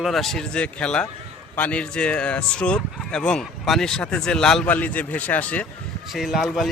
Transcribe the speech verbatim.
জলরাশির যে খেলা, পানির যে স্রোত এবং পানির সাথে যে লাল বালি যে ভেসে আসে, সেই লাল বালি